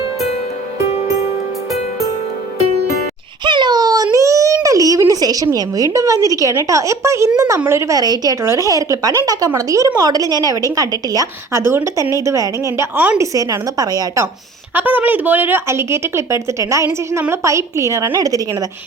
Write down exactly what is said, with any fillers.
ലീവിന് ശേഷം ഞാൻ വീണ്ടും വന്നിരിക്കുകയാണ് കേട്ടോ. ഇപ്പോൾ ഇന്ന് നമ്മളൊരു വെറൈറ്റി ആയിട്ടുള്ള ഒരു ഹെയർ ക്ലിപ്പാണ് ഉണ്ടാക്കാൻ പോണത്. ഈ ഒരു മോഡൽ ഞാൻ എവിടെയും കണ്ടിട്ടില്ല, അതുകൊണ്ട് തന്നെ ഇത് വേണമെങ്കിൽ എൻ്റെ ഓൺ ഡിസൈൻ ആണെന്ന് പറയാം കേട്ടോ. അപ്പോൾ നമ്മൾ ഇതുപോലൊരു അലിഗേറ്റർ ക്ലിപ്പ് എടുത്തിട്ടുണ്ട്. അതിനുശേഷം നമ്മൾ പൈപ്പ് ക്ലീനറാണ് എടുത്തിരിക്കുന്നത്.